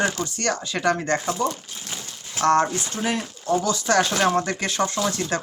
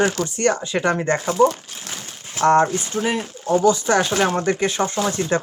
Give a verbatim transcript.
করছি সেটা আমি দেখাবো। আর স্টুডেন্ট অবস্থায় আসলে আমাদেরকে সবসময় চিন্তা